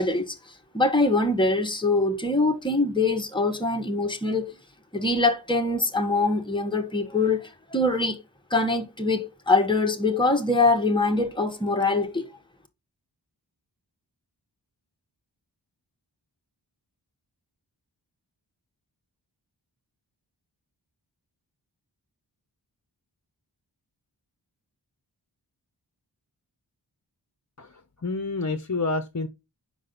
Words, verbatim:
silence. But I wonder, so do you think there's also an emotional reluctance among younger people to reconnect with elders because they are reminded of morality? Hmm, if you ask me,